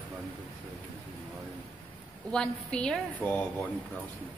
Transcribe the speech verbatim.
One fear? For one person.